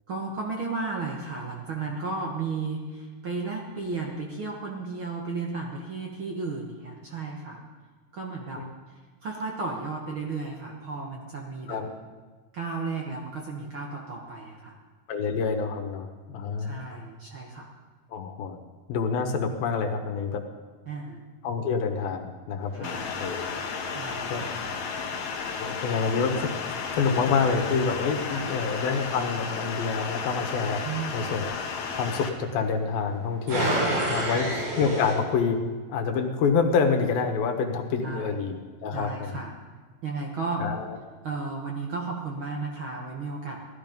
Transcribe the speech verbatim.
ก็ ก็ไม่ได้ว่าอะไรค่ะ หลังจากนั้นก็มีไปแลกเปลี่ยน ไปเที่ยวคนเดียว ไปเรียนต่างประเทศที่อื่น อย่างเงี้ย ใช่ค่ะ ก็เหมือนแบบค่อย ๆ ต่อยอดไปเรื่อย ๆ ค่ะ พอมันจะมีแบบครับ ก้าวแรกแล้ว มันก็จะมีก้าวต่อ ๆ ไปอะค่ะ ไปเรื่อย ๆ เนาะครับเนาะ อา ใช่ ใช่ค่ะ โอ้โฮ ดูน่าสนุกมากเลยครับ อันนี้แบบ อา ท่องเที่ยวเดินทางนะครับผม โอ้ อืก็ ม ยังไงวันนี้ก็รู้สึกสนุกมาก ๆ เลยที่แบบ เฮ้ย เอ่อ ได้ฟังแบบไอเดีย แล้วก็มาแชร์อืในส่วนม ความสุขจากการเดินทางท่องเที่ยว เอาไว้มีโอกาสมาคุย อาจจะเป็นคุยเพิ่มเติมกันอีกก็ได้ หรือว่าเป็น topic ไดอ้ ื่น ๆ อีกนะไคดร้ับผม ค่ะ ยังไงก็ ครับ เอ่อ วันนี้ก็ขอบคุณมากนะคะ ไว้มีโอกาส